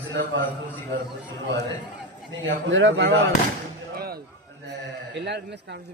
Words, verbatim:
எல்லாருக்குமே